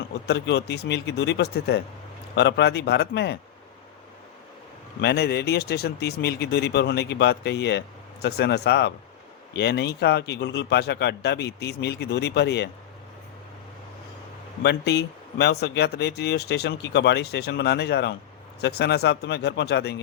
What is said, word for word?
उत्तर की ओर तीस मील की दूरी पर स्थित है और अपराधी भारत में है। मैंने रेडियो स्टेशन तीस मील की दूरी पर होने की बात कही है सक्सेना साहब, यह नहीं कहा कि गुलगुल पाशा का अड्डा भी तीस मील की दूरी पर ही है। बंटी, मैं उस अज्ञात रेडियो स्टेशन की कबाड़ी स्टेशन बनाने जा रहा हूँ। सक्सेना साहब तुम्हें घर पहुँचा देंगे।